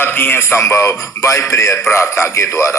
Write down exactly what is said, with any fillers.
आती हैं संभव बाय प्रेयर प्रार्थना के द्वारा।